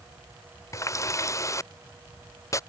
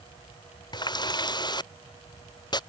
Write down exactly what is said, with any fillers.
(no speech)